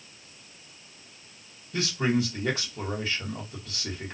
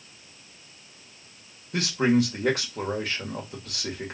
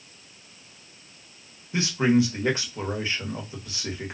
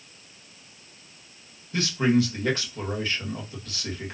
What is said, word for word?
This brings the exploration of the Pacific